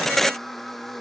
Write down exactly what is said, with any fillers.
(no speech)